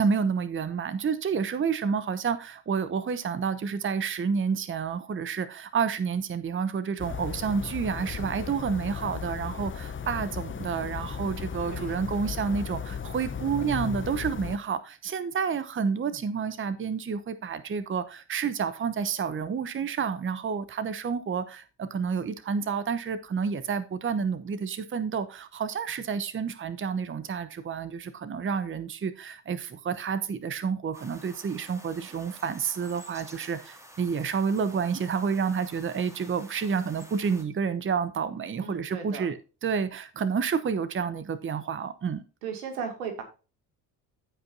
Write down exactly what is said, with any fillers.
没有那么圆满。就这也是为什么好像我我会想到就是在十年前或者是二十年前，比方说这种偶像剧啊，是吧？哎，都很美好的，然后霸总的，然后这个主人公像那种灰姑娘的，都是很美好。现在很多情况下，编剧会把这个视角放在小人物身上，然后他的生活，呃，可能有一团糟，但是可能也在不断地努力地去奋斗，好像是在宣传这样的一种价值观，就是可能让人去，哎，符合他自己的生活，可能对自己生活的这种反思的话，就是也稍微乐观一些。它会让他觉得，哎，这个世界上可能不止你一个人这样倒霉，或者是不对的。止对，可能是会有这样的一个变化哦，嗯。对，现在会吧。